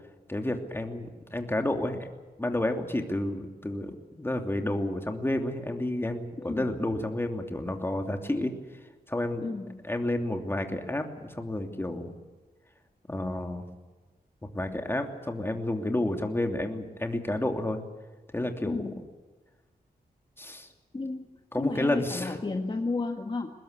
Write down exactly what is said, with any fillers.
cái việc em em cá độ ấy, ban đầu em cũng chỉ từ từ rất là về đồ ở trong game ấy, em đi em có rất là đồ trong game mà kiểu nó có giá trị ấy. Xong em Ừ. em lên một vài cái app, xong rồi kiểu ờ, một vài cái app, xong rồi em dùng cái đồ ở trong game để em em đi cá độ thôi. Thế là Ừ. kiểu Nhưng có nhưng một mà cái em lần phải trả bỏ tiền ra mua đúng không?